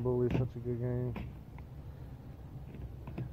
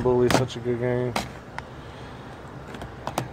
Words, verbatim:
Bully, such a good game.